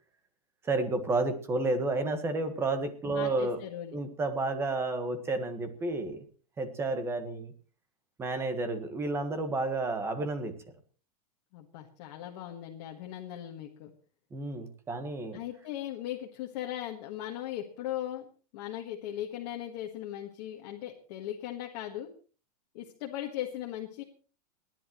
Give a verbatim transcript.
సరిగ్గా ప్రాజెక్ట్ చూడలేదు. అయినా సరే ప్రాజెక్ట్‌లో బా చేశారు అని. ఇంత బాగా వచ్చానని జెప్పి హెచ్ఆర్ గాని, మేనేజర్ వీళ్ళందరూ బాగా అభినందించారు. అబ్బా! చాలా బావుందండి. అభినందనలు మీకు. హ్మ్. కానీ అయితే మీకు చూసారా ఎంత మనం ఎప్పుడో మనకి తెలియకుండానే చేసిన మంచి అంటే తెలియకుండా కాదు, ఇష్టపడి చేసిన మంచి